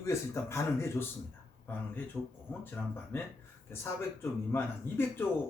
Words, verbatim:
미국에서 일단 반응을 해줬습니다. 반응을 해줬고 지난밤에 사백 조 미만 한 이백 조